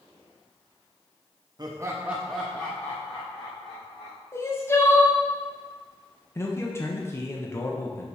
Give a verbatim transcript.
Please don't! Pinocchio turned the key and the door opened.